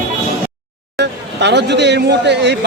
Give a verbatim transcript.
তারা যদি এই মুহূর্তে এই